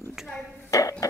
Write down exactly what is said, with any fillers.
food.